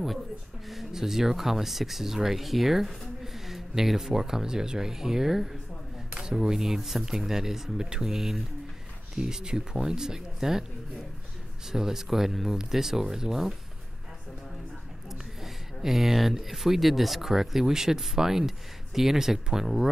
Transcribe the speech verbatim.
So zero comma six is right here. Negative four comma zero is right here. So we need something that is in between these two points like that. So let's go ahead and move this over as well. And if we did this correctly, we should find the intersect point right